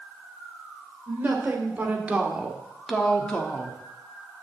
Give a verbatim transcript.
Nothing but a doll, doll, doll.